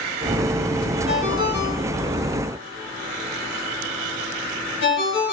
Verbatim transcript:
(no speech)